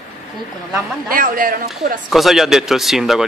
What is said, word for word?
Comunque non l'ha mandato. Le aule erano ancora scritte. Cosa gli ha detto il sindaco?